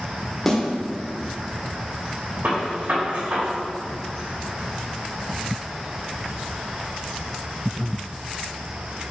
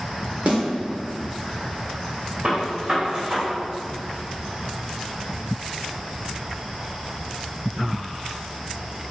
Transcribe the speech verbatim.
(no speech)